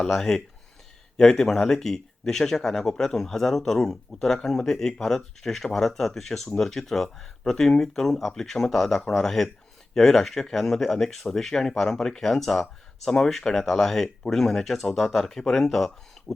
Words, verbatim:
आला आहे. यावेळी ते म्हणाले की देशाच्या कानाकोपऱ्यातून हजारो तरुण उत्तराखंडमध्ये एक भारत श्रेष्ठ भारतचं अतिशय सुंदर चित्र प्रतिबिंबित करून आपली क्षमता दाखवणार आहेत. यावेळी राष्ट्रीय खेळांमध्ये अनेक स्वदेशी आणि पारंपरिक खेळांचा समावेश करण्यात आला आहे. पुढील महिन्याच्या चौदा तारखेपर्यंत